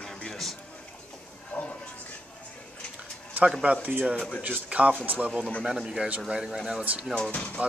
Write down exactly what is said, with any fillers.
beat us. Talk about the uh, the just the confidence level and the momentum you guys are riding right now. It's you know.